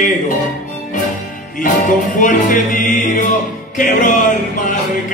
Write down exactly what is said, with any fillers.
y con fuerte tiro quebró el marcador.